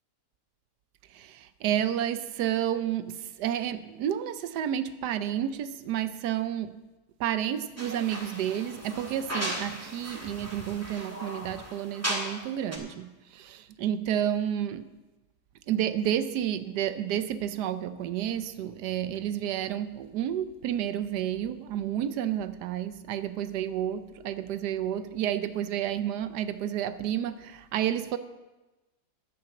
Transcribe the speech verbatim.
Elas são, é, não necessariamente parentes, mas são parentes dos amigos deles. É porque, assim, aqui em Edimburgo tem uma comunidade polonesa muito grande. Então, de- desse, de- desse pessoal que eu conheço, é, eles vieram. Um primeiro veio há muitos anos atrás, aí depois veio outro, aí depois veio outro, e aí depois veio a irmã, aí depois veio a prima. Aí eles foram